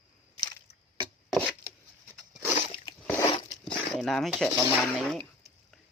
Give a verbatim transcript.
ใส่น้ำให้แฉะประมาณนี้